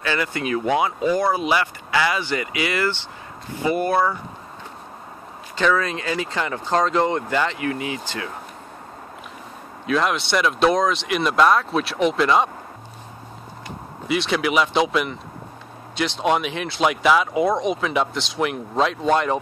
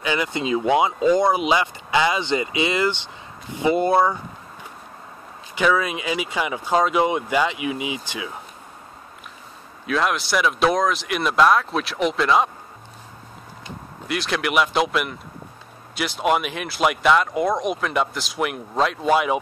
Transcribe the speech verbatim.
anything you want, or left as it is for carrying any kind of cargo that you need to. You have a set of doors in the back which open up. These can be left open just on the hinge like that, or opened up to swing right wide open.